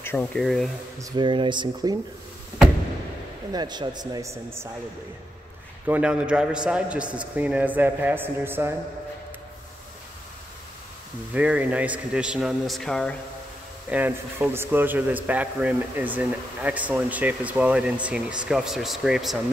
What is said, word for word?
Trunk area is very nice and clean. And that shuts nice and solidly. Going down the driver's side, just as clean as that passenger side. Very nice condition on this car. And for full disclosure, this back rim is in excellent shape as well. I didn't see any scuffs or scrapes on this.